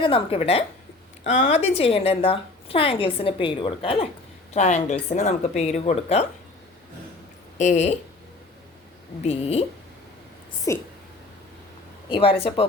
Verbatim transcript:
നമുക്കിവിടെ ആദ്യം ചെയ്യേണ്ടത് എന്താ, ട്രയാങ്കിൾസിന് പേര് കൊടുക്കാം അല്ലേ. ട്രയാങ്കിൾസിന് നമുക്ക് പേര് കൊടുക്കാം എ ബി സി. ഈ വരച്ച